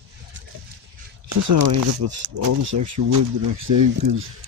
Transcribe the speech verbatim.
That's how I end up with all this extra wood that I've saved, because